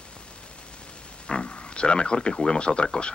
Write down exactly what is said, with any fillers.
Será mejor que juguemos a otra cosa.